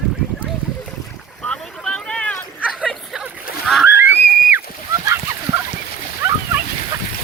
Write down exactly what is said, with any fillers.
Follow the boat out.